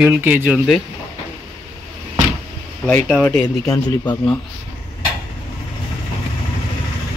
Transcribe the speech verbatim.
Fuel gauge வந்து லைட்டாக வாட்டி எந்திக்கான்னு சொல்லி பார்க்கலாம்.